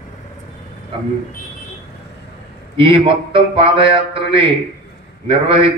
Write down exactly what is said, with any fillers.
ఈ మొత్తం పాదయాత్రని నిర్వహించ